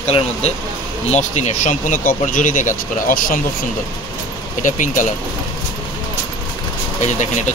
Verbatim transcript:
Colour মধ্যে মসলিনের সম্পূর্ণ copper জড়ি দিয়ে কাজ করা, অসম্ভব সুন্দর। এটা পিঙ্ক কালার, এই যে দেখেন এটা